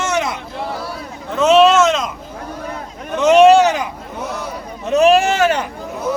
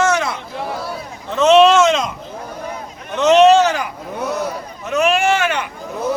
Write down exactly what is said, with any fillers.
Aurora! Aurora! Aurora!